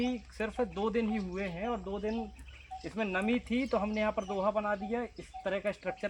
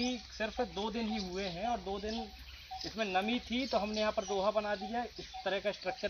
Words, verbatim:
सिर्फ दो दिन ही हुए हैं और दो दिन इसमें नमी थी तो हमने यहाँ पर दोहा बना दिया। इस तरह का स्ट्रक्चर